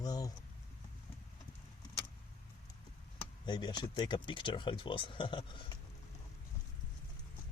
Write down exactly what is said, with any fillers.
Well, maybe I should take a picture how it was.